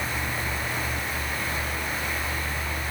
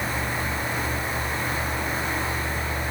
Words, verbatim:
(no speech)